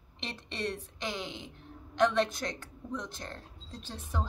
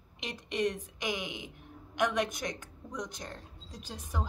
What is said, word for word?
It is a electric wheelchair that just so